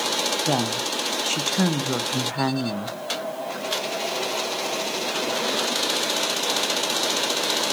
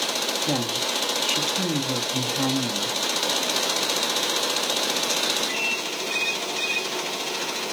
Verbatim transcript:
Then she turned to her companion.